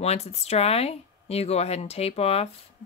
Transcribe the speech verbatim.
Once it's dry, you go ahead and tape off